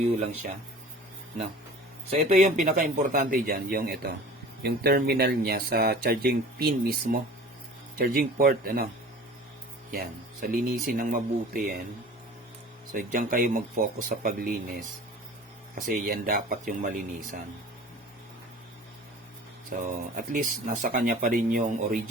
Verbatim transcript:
view lang siya, no? So ito yung pinaka-importante diyan, yung ito, yung terminal niya sa charging pin mismo, charging port, ano? Yan. So linisin ng mabuti yan. So diyan kayo mag-focus sa paglinis kasi yan dapat yung malinisan. So at least nasa kanya pa rin yung original